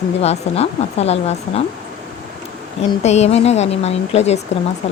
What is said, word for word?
వాసన మసాలాల వాసన ఎంత ఏమైనా కానీ మన ఇంట్లో చేసుకునే మసాలా